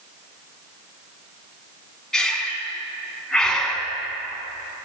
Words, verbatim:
(no speech)